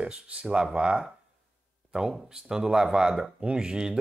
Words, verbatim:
se lavar. Então, estando lavada, ungida.